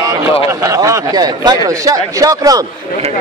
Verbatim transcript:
Okay. Shukran.